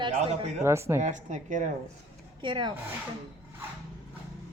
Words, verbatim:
ಯಾವ್ದಪ್ಪ ಇದು? ರಸ್ನೆ. ಕೆರೆ ಕೆರೆ